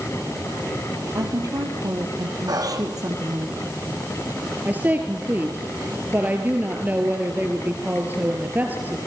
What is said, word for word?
I can try color and shoot something in the festival. I say complete, but I do not know whether they would be called so in the festival.